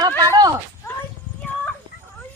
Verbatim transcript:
પાડો